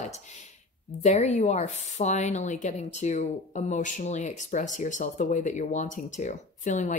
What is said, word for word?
there you are, finally getting to emotionally express yourself the way that you're wanting to, feeling like